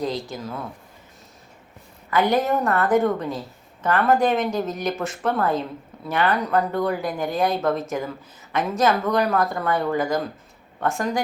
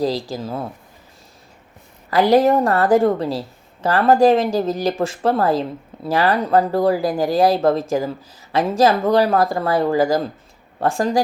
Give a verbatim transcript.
ജയിക്കുന്നു. അല്ലയോ നാദരൂപിണി, കാമദേവൻ്റെ വില്ല് പുഷ്പമായും ഞാൻ വണ്ടുകളുടെ നിരയായി ഭവിച്ചതും അഞ്ച് അമ്പുകൾ മാത്രമായി ഉള്ളതും വസന്ത